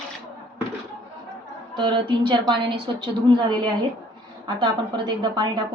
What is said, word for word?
तर तीन चार पाण्याने स्वच्छ धुवून झालेले आहेत. आता आपण परत एकदा पाणी टाकून